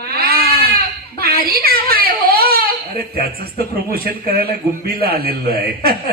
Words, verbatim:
भारी नाव आहे हो. अरे त्याच तर प्रमोशन करायला गुंबीला आलेलो आहे.